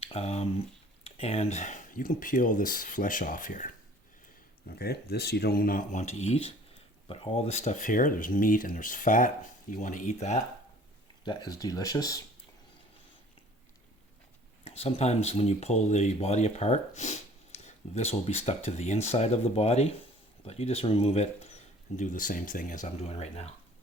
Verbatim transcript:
Um, and you can peel this flesh off here. Okay, this you do not want to eat, but all this stuff here, there's meat and there's fat. You want to eat that. That is delicious. Sometimes when you pull the body apart, this will be stuck to the inside of the body, but you just remove it and do the same thing as I'm doing right now.